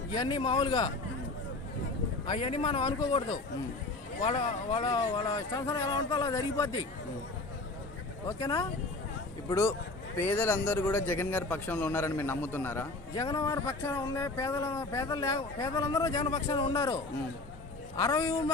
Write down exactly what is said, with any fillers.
ఇవన్నీ మామూలుగా అవన్నీ మనం అనుకోకూడదు. వాళ్ళ వాళ్ళ వాళ్ళ ఇష్టానుసారం ఎలా ఉంటుందో అలా జరిగిపోద్ది. ఓకేనా? ఇప్పుడు పేదలందరూ కూడా జగన్ గారి పక్షంలో ఉన్నారని మీరు నమ్ముతున్నారా? జగన్ గారి పక్షాన ఉంది. పేదల పేదలు పేదలందరూ జగన్ పక్షాన ఉన్నారు. అరవై